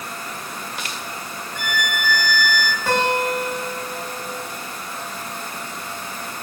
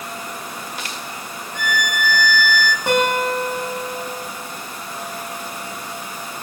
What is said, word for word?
(no speech)